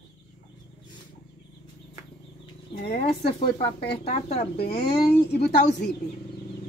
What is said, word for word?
Essa foi para apertar também e botar o zíper.